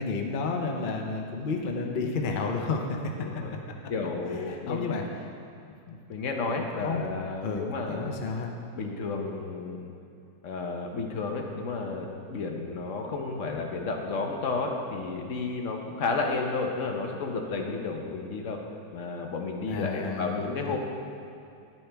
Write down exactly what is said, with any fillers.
nghiệm đó nên là là cũng biết là nên đi cái nào, đúng hông? Kiểu, Giống như mình bạn mình nghe nói là có là nếu ừ, mà bạn hiểu là sao ha? bình thường, ờ, bình thường ấy, nếu mà biển nó không phải là biển động, gió không to ấy, thì đi nó cũng khá là êm thôi, tức là nó sẽ không dập dềnh như kiểu mình đi đâu, mà bọn mình đi À, lại vào đúng à, cái ô hôm kê.